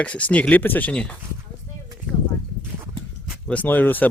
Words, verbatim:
Сніг ліпиться чи ні? Весною вже все